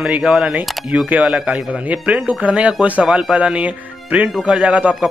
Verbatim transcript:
America वाला नहीं, UK वाला का ही पता नहीं। ये प्रिंट उखड़ने का कोई सवाल पैदा नहीं है। प्रिंट उखड़ जाएगा तो आपका